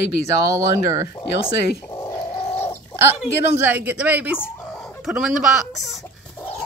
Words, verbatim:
Babies all under. You'll see. Up, get them, Zay. Get the babies. Put them in the box.